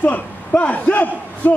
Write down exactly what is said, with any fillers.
Pas jamais